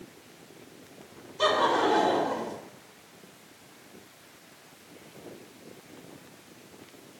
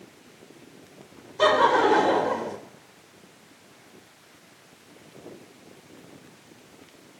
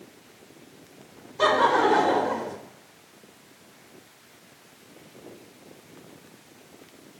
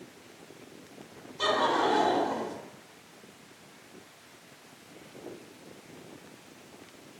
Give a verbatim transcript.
(no speech)